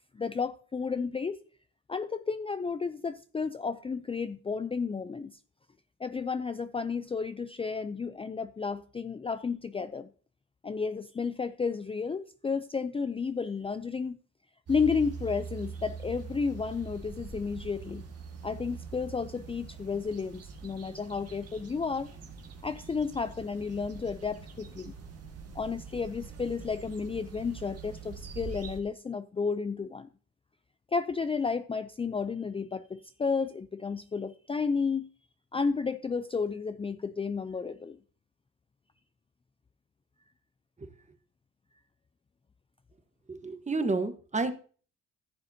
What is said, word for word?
that lock food in place. Another thing I've noticed is that spills often create bonding moments. Everyone has a funny story to share and you end up laughing laughing together. And yes, the smell factor is real. Spills tend to leave a lingering lingering presence that everyone notices immediately. I think spills also teach resilience. No matter how careful you are, accidents happen and you learn to adapt quickly. Honestly, every spill is like a mini adventure, a test of skill, and a lesson of rolled into one. Cafeteria life might seem ordinary, but with spills, it becomes full of tiny, unpredictable stories that make the day memorable. You know, I